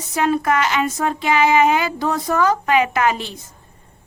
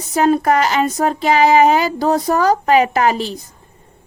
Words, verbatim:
Question का answer क्या आया है? दो सौ पैंतालीस।